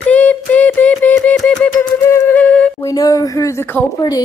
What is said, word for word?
Beep, beep, beep, beep, beep, beep, beep, beep, beep. We know who the culprit is.